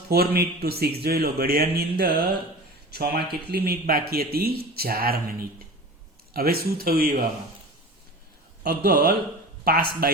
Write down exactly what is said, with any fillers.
Four minute two six જોઈ લો. ઘડિયાળની અંદર છ માં કેટલી મિનિટ બાકી હતી? ચાર મિનિટ. હવે શું થયું એવામાં? અગર પાસ બાય